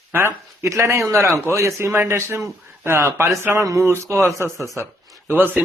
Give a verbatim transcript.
ఇట్లానే ఉన్నారనుకో ఈ cinema industry పరిశ్రమ మూసుకోవాల్సి వస్తుంది సార్. ఎవరు